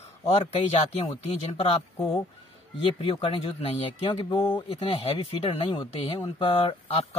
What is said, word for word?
और कई जातियां होती हैं जिन पर आपको ये प्रयोग करने की जरूरत नहीं है, क्योंकि वो इतने हैवी फीडर नहीं होते हैं, उन पर आपका